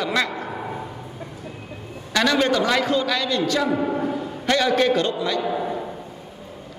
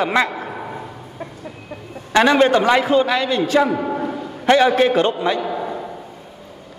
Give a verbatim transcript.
Nặng anh em về tầm lai khôn ai mình chăng hay ở kê cờ rộp mấy